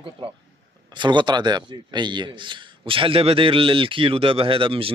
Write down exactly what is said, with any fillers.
القطره في القطره دابا. اييه. وشحال دابا داير الكيلو دابا هذا؟